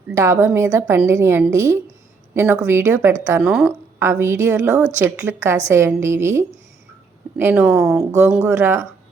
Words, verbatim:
డాబా మీద పండినాయండి. నేను ఒక వీడియో పెడతాను, ఆ వీడియోలో చెట్లకు కాసాయండి ఇవి. నేను గోంగూర